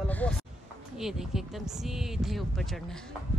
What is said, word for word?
ये देखिए एकदम सीधे ऊपर चढ़ना है।